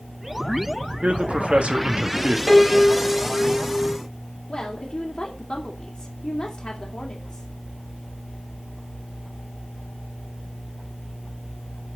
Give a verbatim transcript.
Here the professor interfered. Well, if you invite the bumblebees, you must have the hornets.